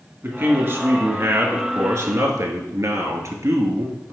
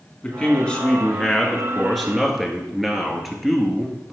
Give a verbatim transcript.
the king of sweden had, of course, nothing now to do